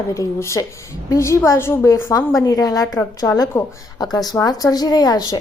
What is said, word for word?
આવી રહ્યું છે. બીજી બાજુ બેફામ બની રહેલા ટ્રક ચાલકો અકસ્માત સર્જી રહ્યા છે.